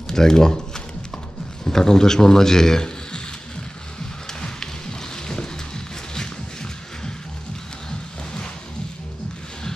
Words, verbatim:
tego. Taką też mam nadzieję.